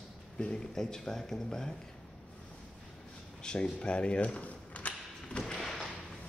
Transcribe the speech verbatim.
Big H V A C in the back. Show you the patio.